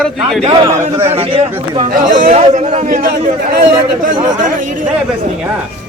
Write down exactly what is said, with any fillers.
பேசுறீங்க